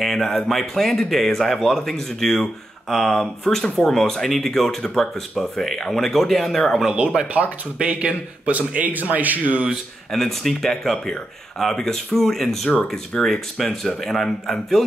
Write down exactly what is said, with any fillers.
And uh, my plan today is I have a lot of things to do. Um, first and foremost, I need to go to the breakfast buffet. I want to go down there, I want to load my pockets with bacon, put some eggs in my shoes, and then sneak back up here. Uh, because food in Zurich is very expensive, and I'm, I'm feeling